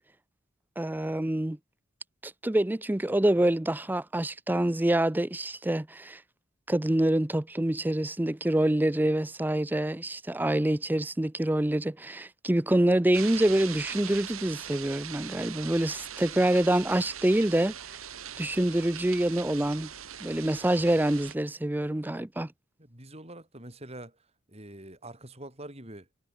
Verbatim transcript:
Emm, tuttu beni çünkü o da böyle daha aşktan ziyade, işte, kadınların toplum içerisindeki rolleri vs. işte, aile içerisindeki rolleri gibi konulara değinince böyle düşündürücü dizi seviyorum ben galiba. Böyle s tekrar eden aşk değil de düşündürücü yanı olan, böyle mesaj veren dizileri seviyorum galiba. Ya, dizi olarak da mesela, eee, Arka Sokaklar gibi